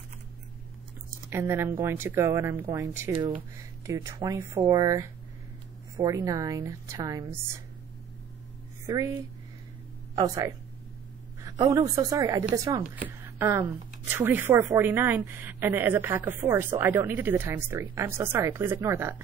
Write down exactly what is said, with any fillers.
And then I'm going to go and I'm going to do twenty-four forty-nine times three. Oh, sorry. Oh, no, so sorry. I did this wrong. Um, twenty-four forty-nine, and it is a pack of four, so I don't need to do the times three. I'm so sorry. Please ignore that.